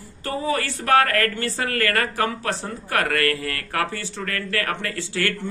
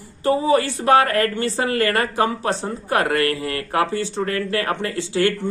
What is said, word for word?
तो वो इस बार एडमिशन लेना कम पसंद कर रहे हैं। काफी स्टूडेंट ने अपने स्टेट